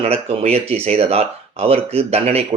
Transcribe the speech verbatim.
நடக்க முயற்சி செய்ததால் அவருக்கு தண்டனை